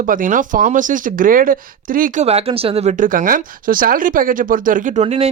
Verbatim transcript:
பார்த்தீங்கன்னா pharmacist great த்ரீக்கு vacancy வந்து விட்டுருக்காங்க. ஸோ சேலரி பேக்கேஜை பொறுத்த வரைக்கும் டுவெண்ட்டி நைன்